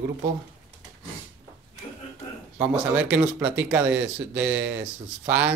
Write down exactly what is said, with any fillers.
grupo. Vamos a ver qué nos platica de, de sus fans.